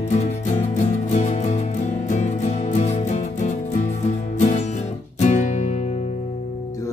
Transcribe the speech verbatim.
(no speech)